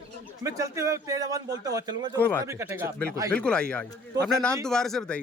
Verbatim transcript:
मैं चलते हुए तेज आवाज बोलते हुए चलूंगा, कोई बात नहीं, बिल्कुल बिल्कुल। आइए आइए, अपना नाम दोबारा से बताइए।